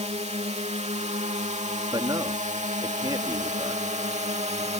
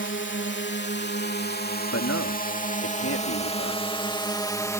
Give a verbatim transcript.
But no, it can't be reversed.